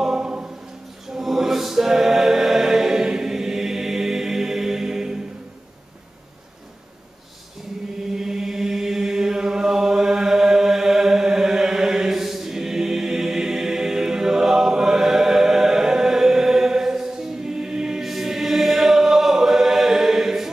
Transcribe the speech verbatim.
to stay here. Steal away, steal away, steal away.